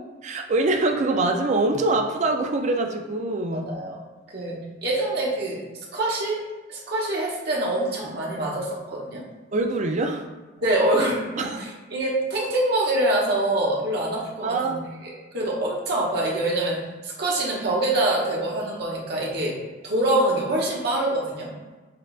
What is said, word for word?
왜냐면 그거 맞으면 엄청 아프다고 그래 가지고. 맞아요. 그 예전에 그 스쿼시? 스쿼시 했을 때는 엄청 많이 맞았었거든요. 얼굴을요? 네 얼굴. 이게 탱탱멍이라서 별로 안 아플 것 같은데 아. 이게 그래도 엄청 아파요. 이게 왜냐면 스쿼시는 벽에다 대고 하는 거니까 이게 돌아오는 게 훨씬 빠르거든요.